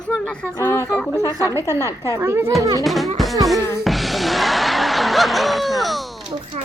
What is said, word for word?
ขอบคุณนะคะขอบคุณค่ะขาไม่ถนัดค่ะปิดมือนี้นะคะอ่าเป็นอะไรนะคะ